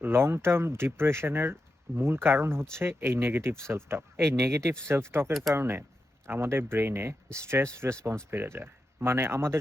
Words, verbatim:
Long term ডিপ্রেশনের মূল কারণ হচ্ছে এই নেগেটিভ সেলফ টক। এই নেগেটিভ সেলফ টকের কারণে আমাদের ব্রেইনে স্ট্রেস রেসপন্স বেড়ে যায়, মানে আমাদের